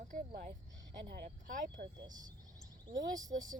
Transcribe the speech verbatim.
conquered life and had a high purpose. Lewis listened